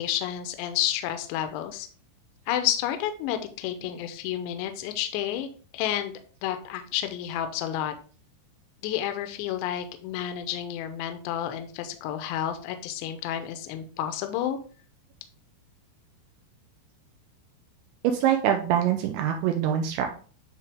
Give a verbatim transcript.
patience and stress levels. I've started meditating a few minutes each day, and that actually helps a lot. Do you ever feel like managing your mental and physical health at the same time is impossible? It's like a balancing act with no instruct.